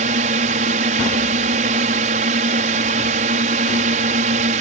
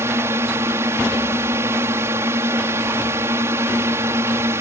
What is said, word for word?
(no speech)